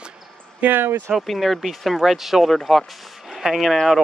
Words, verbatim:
Yeah, I was hoping there'd be some red-shouldered hawks hanging out